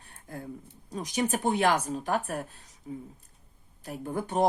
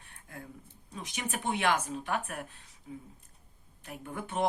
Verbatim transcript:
ну, з чим це пов'язано, та? Це, та, якби, випробування.